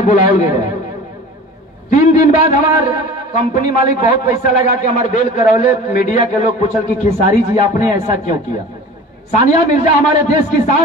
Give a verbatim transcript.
बुलाओ गए। तीन दिन बाद हमार कंपनी मालिक बहुत पैसा लगा के हमारे बेल करौले। मीडिया के लोग पूछल कि खेसारी जी आपने ऐसा क्यों किया। सानिया मिर्जा हमारे देश की